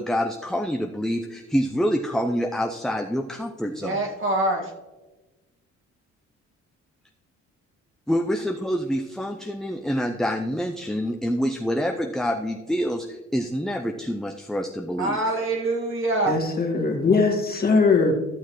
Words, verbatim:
God is calling you to believe, he's really calling you outside your comfort zone. That part. We're, we're supposed to be functioning in a dimension in which whatever God reveals is never too much for us to believe. Hallelujah. Yes, sir. Yes, sir.